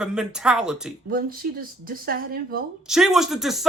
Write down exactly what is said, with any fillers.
mentality. Wouldn't she just decide and vote? She was the decide.